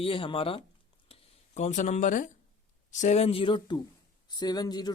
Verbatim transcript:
ये हमारा कौन सा नंबर है, seven zero to seven zero